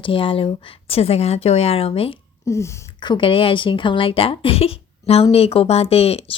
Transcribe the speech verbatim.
တရားလိုချစ်စကားပြောရတော့မယ်ခုကလေးရရှင်ခုံလိုက်တာနောက်နေ့ကိုပါတဲ့